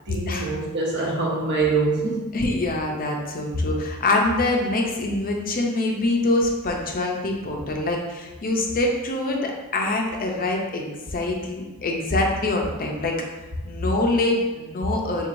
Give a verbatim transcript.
Teaching just around my room. Yeah, that's so true. And the next invention may be those punctuality portal. Like you step through it and arrive exactly exactly on time. Like no late, no early.